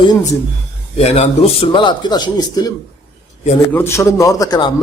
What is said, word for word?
ينزل يعني عند نص الملعب كده عشان يستلم. يعني جراديشار النهارده كان عمال